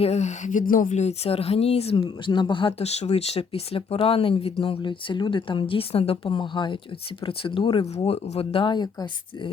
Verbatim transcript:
відновлюється організм набагато швидше. Після поранень відновлюються люди, там дійсно допомагають оці процедури, вода якась.